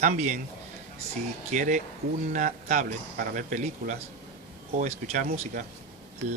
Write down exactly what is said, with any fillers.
También, si quiere una tablet para ver películas o escuchar música,